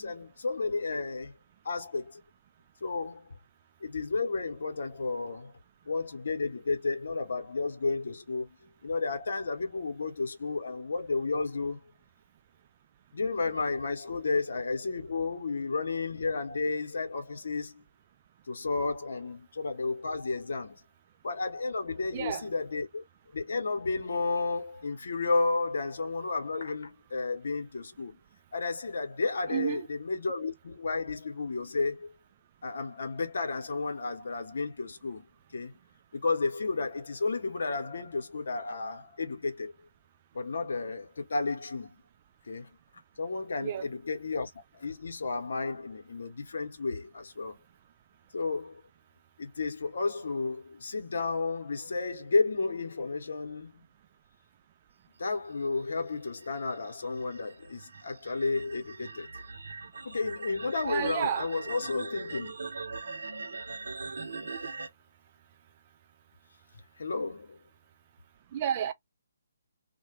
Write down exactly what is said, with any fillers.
and so many uh, aspects. So it is very, very important for one to get educated, not about just going to school. You know, there are times that people will go to school and what they will just do during my, my, my school days, I, I see people will be running here and there inside offices to sort and so that they will pass the exams. But at the end of the day, you will see Yeah. that they they end up being more inferior than someone who have not even uh, been to school. And I see that they are the, Mm-hmm. the major reason why these people will say, "I- I'm, I'm better than someone has, that has been to school." Okay, because they feel that it is only people that has been to school that are educated, but not uh, totally true. Okay, someone can Yeah. educate you his, his or her mind in, a- in a different way as well. So it is for us to sit down, research, get more information that will help you to stand out as someone that is actually educated. Okay, in, in other way Uh, around, I yeah. was also thinking, hello, Yeah. Yeah.